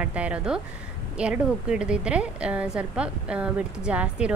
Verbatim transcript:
ಮಾಡ್ತಾ ಇರೋದು. ಎರಡು ಹುಕ್ ಹಿಡಿದಿದ್ರೆ ಸ್ವಲ್ಪ ಬಿಡ್ತು ಜಾಸ್ತಿ ಇರೋ